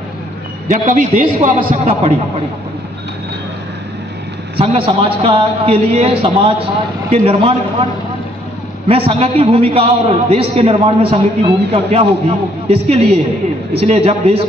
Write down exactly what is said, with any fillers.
जब कभी देश को आवश्यकता पड़ी, संघ समाज का के लिए, समाज के निर्माण में संघ की भूमिका और देश के निर्माण में संघ की भूमिका क्या होगी, इसके लिए इसलिए जब देश